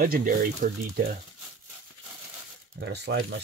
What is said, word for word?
Legendary Perdita. I gotta slide my